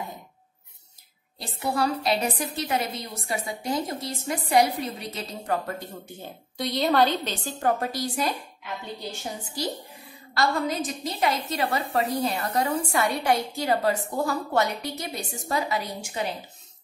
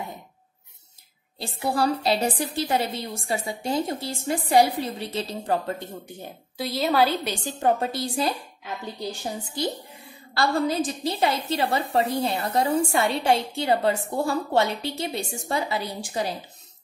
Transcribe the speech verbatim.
है। इसको हम एडहेसिव की तरह भी यूज कर सकते हैं क्योंकि इसमें सेल्फ ल्यूब्रिकेटिंग प्रॉपर्टी होती है। तो ये हमारी बेसिक प्रॉपर्टीज हैं एप्लीकेशंस की। अब हमने जितनी टाइप की रबर पढ़ी हैं, अगर उन सारी टाइप की रबर्स को हम क्वालिटी के बेसिस पर अरेंज करें